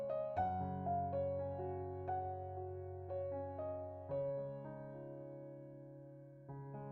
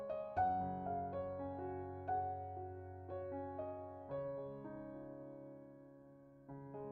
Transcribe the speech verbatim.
(no speech)